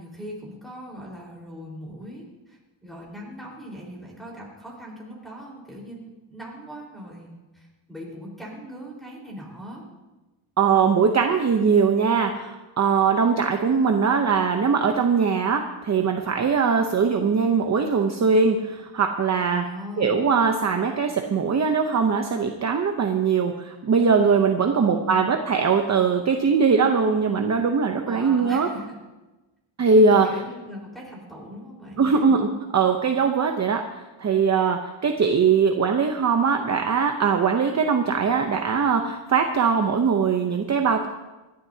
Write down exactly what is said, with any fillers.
Nhiều khi cũng có, gọi là, ruồi muỗi, rồi nắng nóng như vậy thì bạn có gặp khó khăn trong lúc đó hông? Kiểu như, nóng quá rồi bị muỗi cắn ngứa ngáy này nọ á. Ờ, muỗi cắn thì nhiều nha. Ờ, nông trại của mình á là nếu mà ở trong nhà á thì mình phải, ơ, sử dụng nhang muỗi thường xuyên, hoặc là, kiểu, Ồ! ơ, xài mấy cái xịt muỗi á, nếu không là nó sẽ bị cắn rất là nhiều. Bây giờ người mình vẫn còn một vài vết thẹo từ cái chuyến đi đó luôn, nhưng mà nó đúng là rất đáng Wow! nhớ. Thì, ờ Kiểu như là một cái thành tựu, đúng hông bạn? Ừ, cái dấu vết vậy đó. Thì, ờ, cái chị quản lý home á đã à, quản lý cái nông trại á đã, ơ, phát cho mỗi người những cái bao